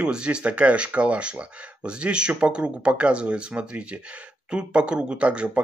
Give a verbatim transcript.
вот здесь такая шкала шла. Вот здесь еще по кругу показывает, смотрите. Тут по кругу также показывает.